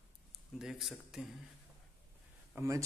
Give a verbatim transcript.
देख सकते हैं। अब मैं